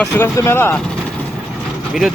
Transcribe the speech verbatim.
কষ্ট কষ্ট মেলা ভিডিও